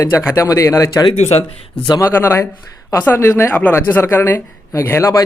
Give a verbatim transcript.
त्यांच्या खात्यामध्ये येणाऱ्या चाळीस दिवसात जमा करणार आहे. असा निर्णय आपल्या राज्य सरकारने घ्यायला पाहिजे.